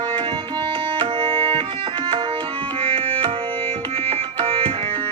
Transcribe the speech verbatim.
(no speech)